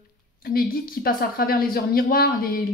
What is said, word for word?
les guides qui passent à travers les heures miroirs, les